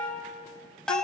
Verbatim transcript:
(no speech)